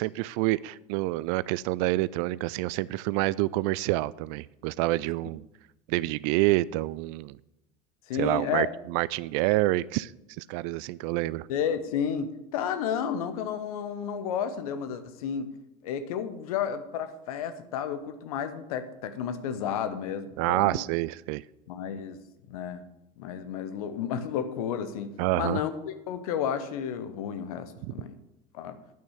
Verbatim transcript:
sempre fui, no, na questão da eletrônica, assim, eu sempre fui mais do comercial também. Gostava de um David Guetta, um, sei lá, Sim, um Mar- é. Martin Garrix, esses caras assim que eu lembro. É, sim. Tá, não, não que eu não, não, não gosto, entendeu? Mas assim, é que eu já, pra festa e tal, eu curto mais um tec, tecno mais pesado mesmo. Ah, Então, sei, sei. mais, né, mais, mais, lou- mais loucura, assim. Mas Aham. não que eu, que eu ache ruim o resto também, claro.